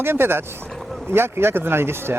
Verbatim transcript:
Mogę pytać, jak, jak znaleźliście